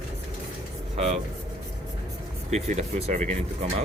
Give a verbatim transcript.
how quickly the fruits are beginning to come out.